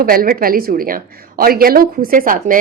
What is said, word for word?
velvet वाली चूड़ियां और येलो खूसे साथ में